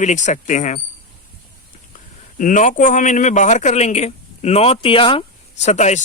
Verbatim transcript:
भी लिख सकते हैं। नौ को हम इनमें बाहर कर लेंगे, नौ तिया सताइस